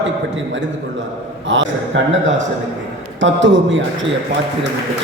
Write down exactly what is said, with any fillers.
பற்றி மறிந்து கொள்வார். கண்ணதாசனுக்கு தத்துவமே அட்சய பாத்திரம் என்று